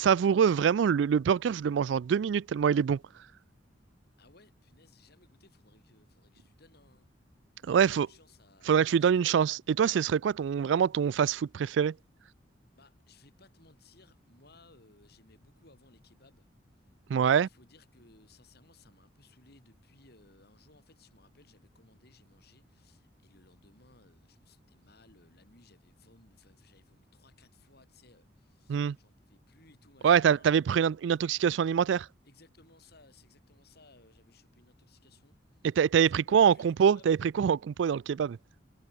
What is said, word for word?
savoureux, vraiment. Le, le burger, je le mange en deux minutes tellement il est bon. Ah ouais, punaise, j'ai jamais goûté. Faudrait que, faudrait que je lui donne un... Ouais, faut... À... faudrait que tu lui donnes une chance. Et toi, ce serait quoi ton vraiment ton fast-food préféré? Bah, je vais pas te mentir. Moi, euh, j'aimais beaucoup avant les kebabs. Ouais. Faut dire que sincèrement, ça m'a un peu saoulé depuis euh, un jour. En fait, je me rappelle, j'avais commandé, j'ai mangé, et le lendemain, euh, je me sentais mal. La nuit, j'avais vomi, enfin, j'avais vomi trois quatre fois, tu sais. Euh, hmm. Ouais, t'avais pris une, une intoxication alimentaire. Exactement ça, c'est exactement ça, euh, j'avais chopé une intoxication. Et t'avais pris quoi en compo? T'avais pris quoi en compo dans le kebab?